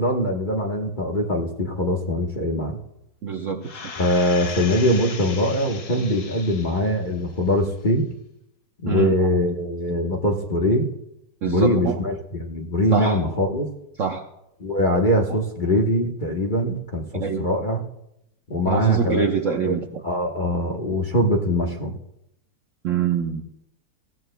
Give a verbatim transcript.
ظن لان ده معناه ان انت قضيت على الستيك خلاص ملوش اي معنى. بالظبط. فالنادي مول كان رائع، وكان بيتقدم معاه الخضار السوتيه مم. وبطاطس بوريه. بوريه مش بالظبط. ماشي يعني، بوريه ناعمه صح خالص، صح. وعليها صوص جريفي تقريبا، كان صوص ايوه، رائع. اه ومعاها صوص كمان الجريفي تقريبا. اه اه وشوربه المشروم. امم